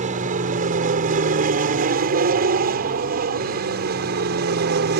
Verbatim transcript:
(no speech)